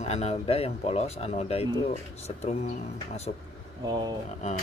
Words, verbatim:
Anoda yang polos, anoda hmm. itu setrum masuk. Oh. Uh,